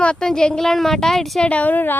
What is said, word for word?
మొత్తం జంగిల్ అన్నమాట. ఇటు సైడ్ ఎవరు రా